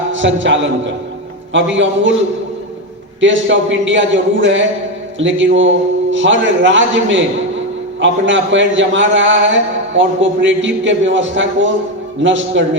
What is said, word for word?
संचालन कर। अभी अमूल टेस्ट ऑफ इंडिया जरूर है, लेकिन वो हर राज्य में अपना पैर जमा रहा है और कोऑपरेटिव के व्यवस्था को नष्ट करने